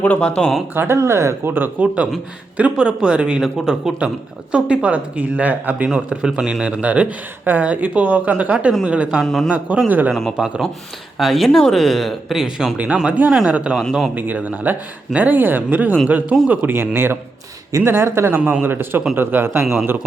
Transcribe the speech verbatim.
கூட பார்த்தோம், கடலில் கூடுற கூட்டம், திருப்பரப்பு அருவியில் கூடுற கூட்டம் தொட்டி பாலத்துக்கு இல்லை அப்படின்னு ஒருத்தர் ஃபீல் பண்ணின்னு இருந்தார். இப்போது அந்த காட்டெருமைகளை தாண்டினோன்னா குரங்குகளை நம்ம பார்க்குறோம். என்ன ஒரு பெரிய விஷயம் அப்படின்னா, மத்தியான நேரத்தில் வந்தோம் அப்படிங்கிறதுனால நிறைய மிருகங்கள் தூங்கக்கூடிய நேரம். இந்த நேரத்தில் நம்ம அவங்கள டிஸ்டர்ப் பண்ணுறதுக்காக தான் இங்கே வந்திருக்கோம்.